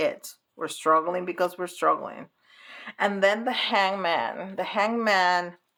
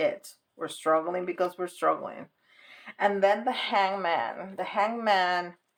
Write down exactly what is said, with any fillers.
it. We're struggling because we're struggling. And then the Hangman. The Hangman